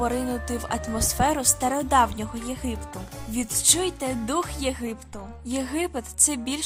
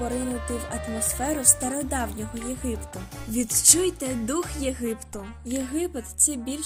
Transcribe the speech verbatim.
поринути в атмосферу стародавнього Єгипту. Відчуйте дух Єгипту. Єгипет – це більше